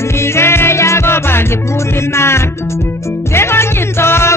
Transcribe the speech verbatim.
Mireya go bagi putina. Tego nyito